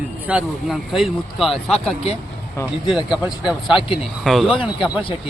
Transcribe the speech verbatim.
sir ನಾನು ಕೈಲಿ ಮುತ್ಕ ಸಾಕಕ್ಕೆ ಇದ್ದಿಲ್ಲ ಕೆಪಾಸಿಟಿ ಸಾಕಿನಿ ಇವಾಗ ನನ್ನ ಕೆಪಾಸಿಟಿ